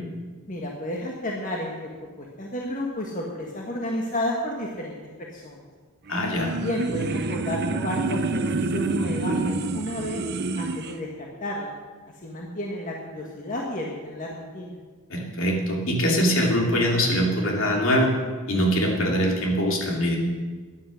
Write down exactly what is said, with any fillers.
Mira, puedes alternar entre propuestas del grupo y sorpresas organizadas por diferentes personas. Ah, ya. También puedes acordar probar cualquier opción nueva al menos una vez antes de descartarla. Así mantienen la curiosidad y evitan la rutina. Perfecto. ¿Y qué hacer si al grupo ya no se le ocurre nada nuevo y no quieren perder el tiempo buscando ideas?